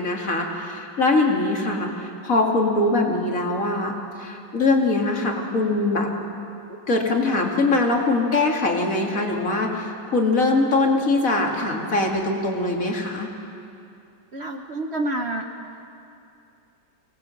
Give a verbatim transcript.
นะคะ แล้วอย่างงี้ค่ะ พอคุณรู้แบบนี้แล้วอะ เรื่องเนี้ยค่ะ คุณแบบเกิดคำถามขึ้นมา แล้วคุณแก้ไขยังไงคะ? หรือว่าคุณเริ่มต้นที่จะถามแฟนไปตรง ๆ เลยไหมคะ? เราเพิ่งจะมา